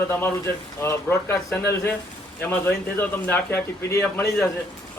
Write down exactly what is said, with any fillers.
તમારું જે broadcast channel છે એમાં જોઈન થઈ જાઓ, તમને આખી આખી પીડીએફ મળી જશે